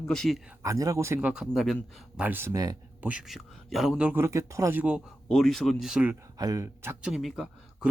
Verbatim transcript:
것이 아니라고 생각한다면 말씀해 보십시오. 여러분들 그렇게 토라지고 어리석은 짓을 할 작정입니까?